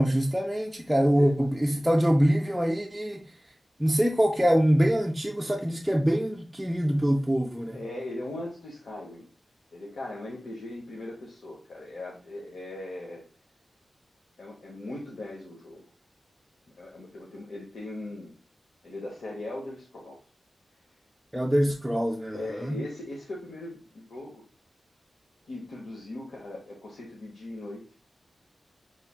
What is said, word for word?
Justamente, cara, o, o- esse tal de Oblivion aí, não sei qual que é, um bem antigo, só que diz que é bem querido pelo povo, né? É, ele é um antes do Skyrim. Ele, cara, é um R P G em primeira pessoa, cara. É, é, é, é muito dez o jogo. É, é, ele tem um... Ele é da série Elder Scrolls. Elder Scrolls, né? É, esse, esse foi o primeiro jogo que introduziu, cara, o conceito de dia e noite.